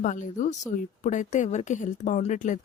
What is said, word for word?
బాగాలేదు. సో ఇప్పుడైతే ఎవరికి హెల్త్ బాగుండట్లేదు